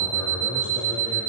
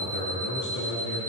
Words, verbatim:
There are no stars.